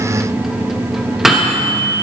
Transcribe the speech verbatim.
(no speech)